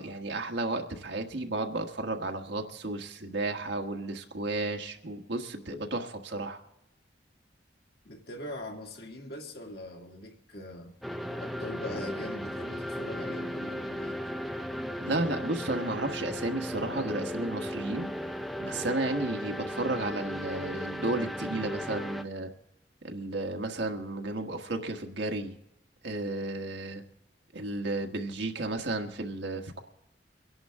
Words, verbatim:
يعني احلى وقت في حياتي بقعد بقى اتفرج على الغطس والسباحة والسكواش، وبص بتبقى تحفة بصراحة. بتتابع مصريين بس ولا ولا ليك أبطال بقى أجانب بتحب تتفرج عليهم؟ لا لا، بص انا ما اعرفش اسامي الصراحة غير اسامي المصريين. بس انا يعني بتفرج على الدول التقيلة، مثلا ال- مثلا جنوب افريقيا في الجري، آه، ال- بلجيكا مثلا في ال- في